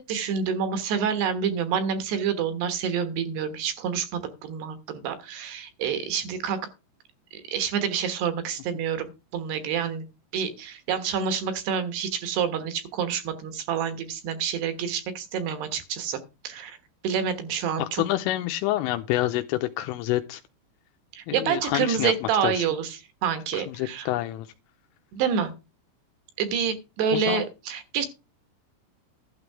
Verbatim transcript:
düşündüm ama severler mi bilmiyorum. Annem seviyor da onlar seviyor mu bilmiyorum. Hiç konuşmadık bunun hakkında. Eee, şimdi kalkıp eşime de bir şey sormak istemiyorum bununla ilgili. Yani bir yanlış anlaşılmak istemem. Hiç mi sormadın, hiç mi konuşmadınız falan gibisinden bir şeylere girişmek istemiyorum açıkçası. Bilemedim şu an çok. Aklında senin bir şey var mı? Yani beyaz et ya da kırmızı et. Ya E, bence hangisini kırmızı et yapmak daha iyi istersin? olur sanki. Kırmızı et daha iyi olur. Değil mi? E, Bir O zaman böyle geç,